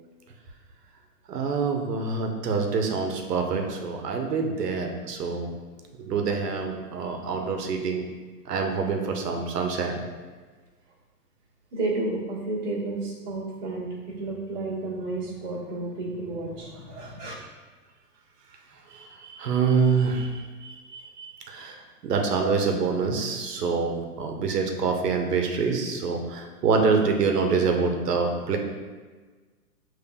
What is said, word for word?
Uh, uh, Thursday sounds perfect, so I'll be there. So, do they have uh, outdoor seating? I'm hoping for some sunshine. They do. A few tables out front. It looked like a nice spot to people watch. Hmm, that's always a bonus. So, uh, besides coffee and pastries, so what else did you notice about the place?